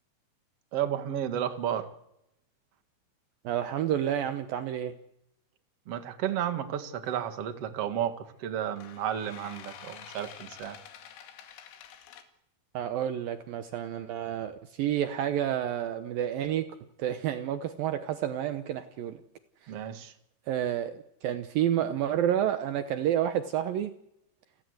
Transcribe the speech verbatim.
يا ابو حميد، إيه الاخبار؟ الحمد لله يا عم، انت عامل ايه؟ ما تحكي لنا يا عم قصه كده حصلت لك او موقف كده معلم عندك او مش عارف تنساه. اقول لك مثلا انا في حاجه مضايقاني كنت يعني موقف محرج حصل معايا، ممكن احكيه لك. ماشي. آه كان في م- مره انا كان ليا واحد صاحبي.